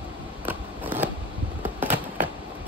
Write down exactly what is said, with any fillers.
(no speech)